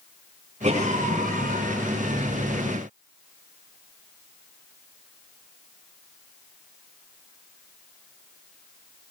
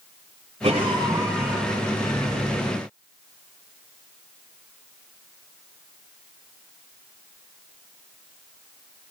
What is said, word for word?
(no speech)